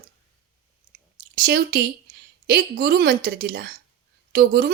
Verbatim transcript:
शेवटी एक गुरुमंत्र दिला. तो गुरु